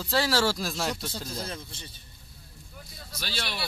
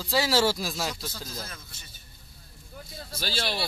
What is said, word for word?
Цей народ не знає, хто стріляв. Заяву.